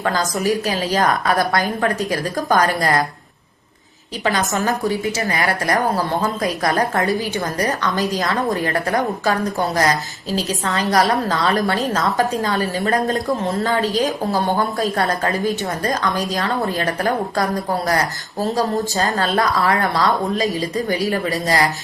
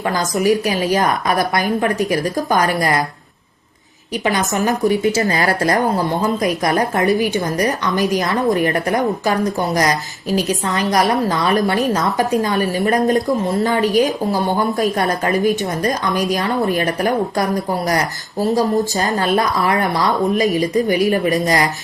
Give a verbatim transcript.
இப்ப நான் சொல்லியிருக்கேன் இல்லையா, அதை பயன்படுத்திக்கிறதுக்கு பாருங்க. இப்ப நான் சொன்ன குறிப்பிட்ட நேரத்துல உங்க முகம் கை காலை கழுவிட்டு வந்து அமைதியான ஒரு இடத்துல உட்கார்ந்துக்கோங்க. இன்னைக்கு சாயங்காலம் நாலு மணி நாற்பத்தி நாலு நிமிடங்களுக்கு முன்னாடியே உங்க முகம் கை காலை கழுவிட்டு வந்து அமைதியான ஒரு இடத்துல உட்கார்ந்துக்கோங்க. உங்க மூச்சை நல்லா ஆழமா உள்ள இழுத்து வெளியில விடுங்க.